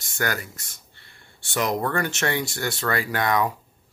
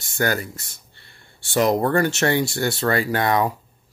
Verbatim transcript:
settings. So we're going to change this right now